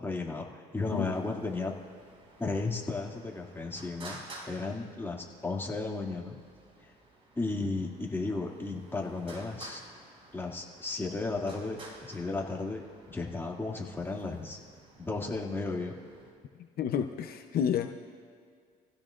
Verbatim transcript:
Oye, no, yo cuando me daba cuenta tenía tres tazas de café encima, eran las once de la mañana, y, y te digo, y para cuando eran las, las siete de la tarde, seis de la tarde, yo estaba como si fueran las doce del mediodía. Ya.